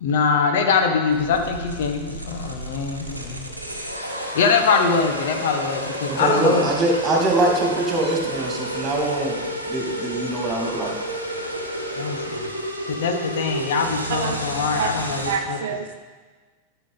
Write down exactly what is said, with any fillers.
Nah, they gotta be, because I think he said he was fine. Yeah, that probably was, but that probably was. Because I, look, I, just, I just like your picture on Instagram, so from now on, they, they, you know what I look like. Because that's the thing, y'all be telling us around.